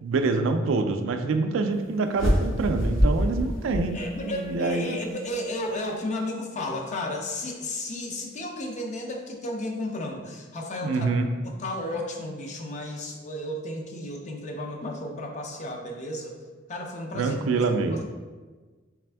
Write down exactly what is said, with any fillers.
Beleza, não todos, mas tem muita gente que ainda acaba comprando, então eles não têm. É, e aí... é, é, é, é o que meu amigo fala, cara, se, se, se tem alguém vendendo é porque tem alguém comprando. Rafael, uhum. tá, tá ótimo, bicho, mas eu tenho que ir, eu tenho que levar meu cachorro para passear, beleza? Cara, foi um prazer. Tranquilamente.